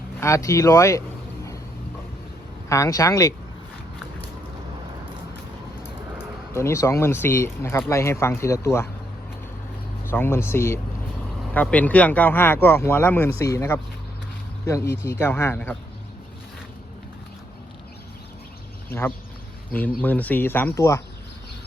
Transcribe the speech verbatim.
อาร์ ที ร้อยหางช้างเหล็กตัวนี้ สองหมื่นสี่พัน นะครับไล่ให้ฟังทีละตัว สองหมื่นสี่พัน ถ้าเป็นเครื่องเก้าห้าก็หัวละ หนึ่งหมื่นสี่พัน นะครับเครื่อง อี ที เก้าห้า นะครับนะครับมี หนึ่งหมื่นสี่พัน สามตัว